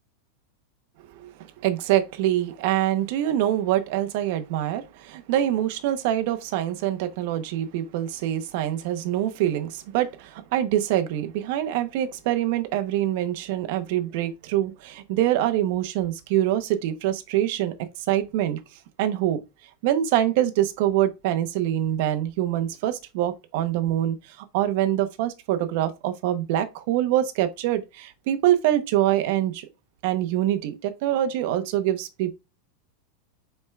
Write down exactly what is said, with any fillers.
Exactly. And do you know what else I admire? The emotional side of science and technology. People say science has no feelings, but I disagree. Behind every experiment, every invention, every breakthrough, there are emotions, curiosity, frustration, excitement, and hope. When scientists discovered penicillin, when humans first walked on the moon, or when the first photograph of a black hole was captured, people felt joy and and unity. Technology also gives people